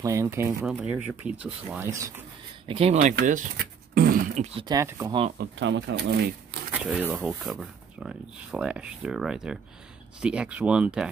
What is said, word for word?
plan came from. But here's your pizza slice. It came like this. It's the Tactical Haunt of Tomahawk. Let me show you the whole cover. Sorry, just flashed through it right there. It's the X one Tactical.